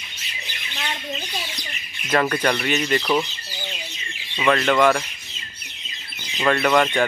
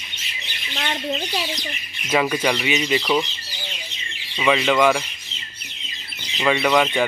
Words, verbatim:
मार दिया बेचारे को। जंग चल रही है जी, देखो वर्ल्ड वार वर्ल्ड वार चल